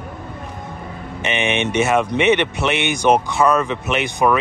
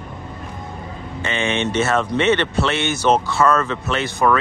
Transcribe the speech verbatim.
and they have made a place or carved a place for it.